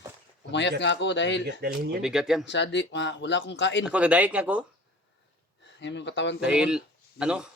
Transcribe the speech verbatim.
Pumayat nga ako dahil bigat yan. Sa di, uh, wala akong kain. Ako nag-diet nga ako. Yung katawan ko. Dahil, ano,